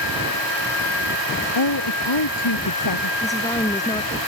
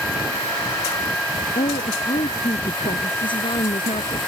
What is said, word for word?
Oh, the time to decide. This is all in this market.